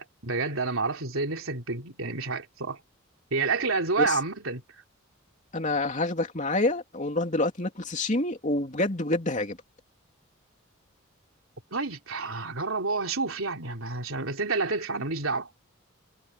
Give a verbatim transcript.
بجد انا ما اعرفش ازاي نفسك بج... يعني مش عارف صراحه. هي الاكل اذواق بص، عامه. انا هاخدك معايا ونروح دلوقتي ناكل ساشيمي، وبجد بجد هيعجبك. طيب هجرب اه اشوف يعني، مش- بس انت اللي هتدفع انا ماليش دعوه.